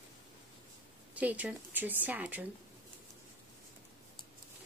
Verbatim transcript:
这一针至下针，